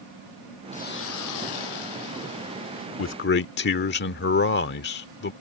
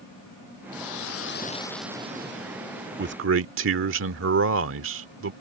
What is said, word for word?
With great tears in her eyes, the